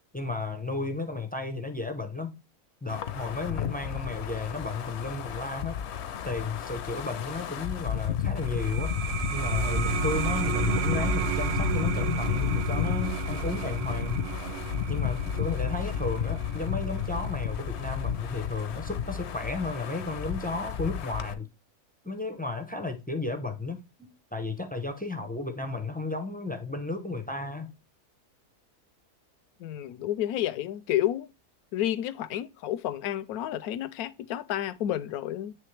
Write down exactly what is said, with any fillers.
Nhưng mà nuôi mấy con mèo Tây thì nó dễ bệnh lắm. Đợt hồi mới mang con mèo về nó bệnh tùm lum tùm la hết, tiền sự chữa bệnh của nó cũng gọi là khá là nhiều á. Nhưng mà hồi mình thương nó thì mình cũng ráng mình chăm sóc cho nó cẩn thận, mình cho nó ăn uống đàng hoàng. Nhưng mà tôi có thể thấy thường á, giống mấy giống chó mèo của Việt Nam mình thì thường nó sức nó sẽ khỏe hơn là mấy con giống chó của nước ngoài. Mấy cái nước ngoài nó khá là kiểu dễ bệnh đó, tại vì chắc là do khí hậu của Việt Nam mình nó không giống với lại bên nước của người ta á. Ừ, tôi cũng thấy vậy, kiểu riêng cái khoảng khẩu phần ăn của nó là thấy nó khác với chó ta của mình rồi.